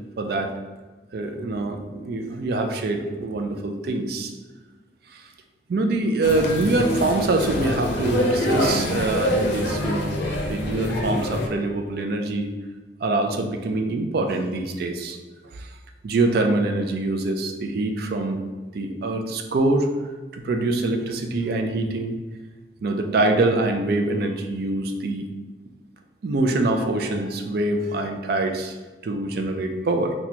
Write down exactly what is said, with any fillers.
for that. Uh, you know, you, you have shared wonderful things. You know, the uh, New Year forms also we have to discuss uh, in this. You know, the New Year forms of renewable energy are also becoming important these days. Geothermal energy uses the heat from the Earth's core to produce electricity and heating. You know, the tidal and wave energy use the motion of oceans, wave, and tides to generate power.